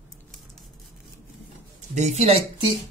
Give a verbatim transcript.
dei filetti